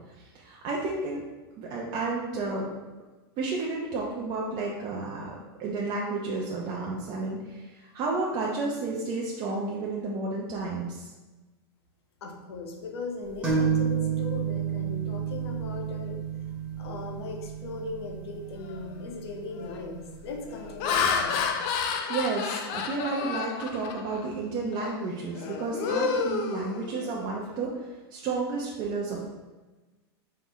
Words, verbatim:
I think, in, and uh, we should even be talking about like uh, the languages or dance. I mean, how our culture stay, stays strong even in the modern times. Of course, because Indian culture is too big and talking about it uh, by exploring everything is really nice. Let's continue with that. Yes, here I would like to talk about the Indian languages because I feel languages are one of the strongest pillars of